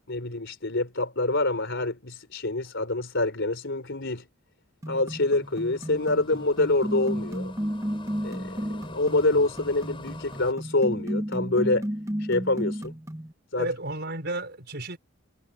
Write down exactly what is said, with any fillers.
Ne bileyim işte laptoplar var ama her bir şeyiniz adamın sergilemesi mümkün değil. Bazı şeyleri koyuyor. Senin aradığın model orada olmuyor. Ee, o model olsa da ne bileyim büyük ekranlısı olmuyor. Tam böyle şey yapamıyorsun. Zaten... Evet, online'da çeşit